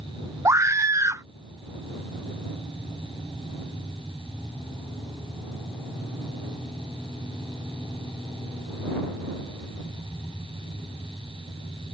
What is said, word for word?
(no speech)